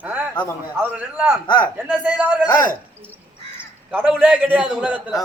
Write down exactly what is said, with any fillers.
அவர்கள் எல்லாம் என்ன செய்தார்கள்? கடவுளே கிடையாது உலகத்துல.